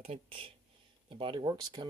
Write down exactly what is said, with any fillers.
I think the body works coming.